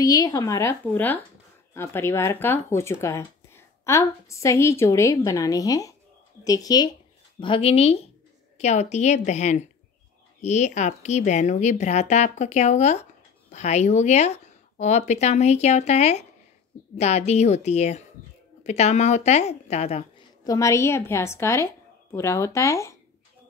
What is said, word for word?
ये हमारा पूरा परिवार का हो चुका है। अब सही जोड़े बनाने हैं। देखिए भगिनी क्या होती है? बहन। ये आपकी बहन होगी। भ्राता आपका क्या होगा? भाई हो गया। और पितामही क्या होता है? दादी होती है। पितामह होता है दादा। तो हमारा ये अभ्यास कार्य पूरा होता है।